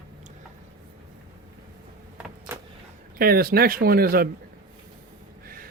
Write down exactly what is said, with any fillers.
Okay, this next one is a